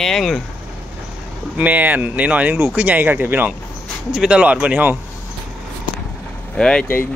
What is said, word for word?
แองแมนในหน่อยนึงดูขึ้นใหญ่ครับเดี๋ยวพี่น้องมันจะไปตลอดวันนี้ห้องเฮ้ยใจ